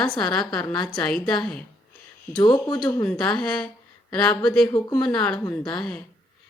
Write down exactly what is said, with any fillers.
ਸਾਰਾ ਕਰਨਾ ਚਾਹੀਦਾ ਹੈ। ਜੋ ਕੁਝ ਹੁੰਦਾ ਹੈ ਰੱਬ ਦੇ ਹੁਕਮ ਨਾਲ ਹੁੰਦਾ ਹੈ।